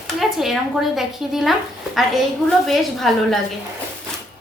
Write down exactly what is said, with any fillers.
ঠিক আছে, এরকম করে দেখিয়ে দিলাম। আর এইগুলো বেশ ভালো লাগে।